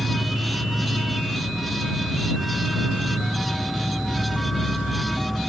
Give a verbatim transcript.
(no speech)